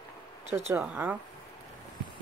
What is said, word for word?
做做好。